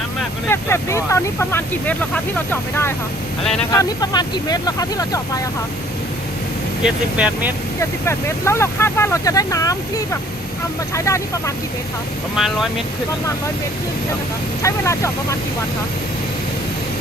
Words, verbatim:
แบบนี้ตอนนี้ประมาณกี่เมตรแล้วคะที่เราเจาะไม่ได้คะอะไรนะครับตอนนี้ประมาณกี่เมตรแล้วคะที่เราเจาะไปอะคะเจ็ดสิบแปดเมตรเจ็ดสิบแปดเมตรแล้วเราคาดว่าเราจะได้น้ำที่แบบทำมาใช้ได้นี่ประมาณกี่เมตรคะประมาณร้อยเมตรขึ้นประมาณร้อยเมตรขึ้นใช่ไหมคะใช้เวลาเจาะประมาณกี่วันคะ